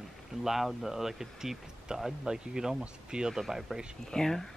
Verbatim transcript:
loud, uh, like a deep thud. Like you could almost feel the vibration from yeah. it.